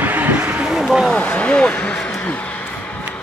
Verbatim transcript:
Снимал, вот, не сидит.